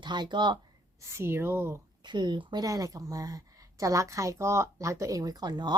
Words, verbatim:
ท้ายก็ซีโร่คือไม่ได้อะไรกลับมาจะรักใครก็รักตัวเองไว้ก่อนเนาะ